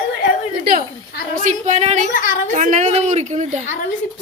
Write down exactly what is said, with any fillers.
സിപ്പാനാണ് കണ്ണനത് മുറിക്കുന്നുട്ടാ.